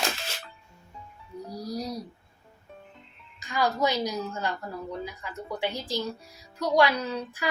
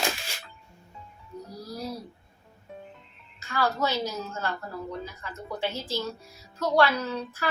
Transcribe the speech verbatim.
นี่ข้าวถ้วยหนึ่งสำหรับขนมวุ้นนะคะทุกคนแต่ที่จริงทุกวันถ้า